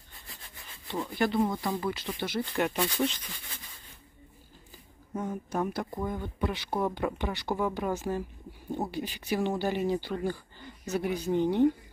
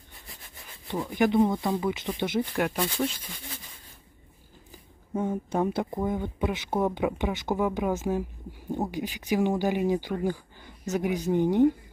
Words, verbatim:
то я думала, там будет что-то жидкое. Там, слышите? Там такое вот порошковообразное. Эффективное удаление трудных загрязнений.